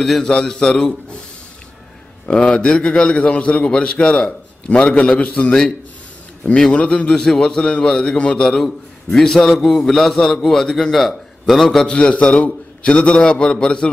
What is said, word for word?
విజయం సాధిస్తారు. దీర్ఘకాలిక సమస్యలకు పరిష్కార మార్గం లభిస్తుంది. మీ ఉన్నతిని చూసి ఓర్చలేని వారు అధికమవుతారు. వీసాలకు విలాసాలకు అధికంగా ధనం ఖర్చు చేస్తారు. చిన్న తరహా పరిశ్రమ